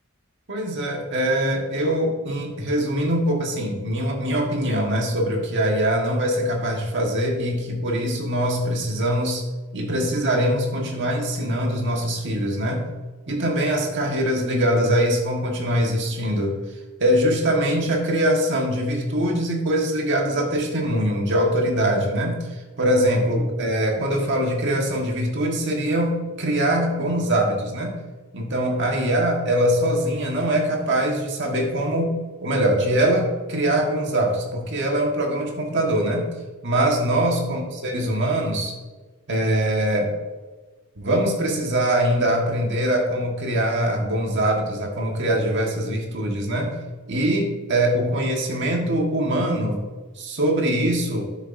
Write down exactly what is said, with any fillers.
Pois é, é, eu, em- resumindo um pouco assim, minha, minha opinião, né, sobre o que a I A não vai ser capaz de fazer e que por isso nós precisamos e precisaremos continuar ensinando os nossos filhos, né? E também as carreiras ligadas a isso vão continuar existindo. É justamente a criação de virtudes e coisas ligadas a testemunho, de autoridade, né? Por exemplo, é, quando eu falo de criação de virtudes, seria criar bons hábitos, né? Então, a I A, ela sozinha não é capaz de saber como, ou melhor, de ela criar alguns hábitos, porque ela é um programa de computador, né? Mas nós, como seres humanos, é, vamos precisar ainda aprender a como criar bons hábitos, a como criar diversas virtudes, né? E é, o conhecimento humano sobre isso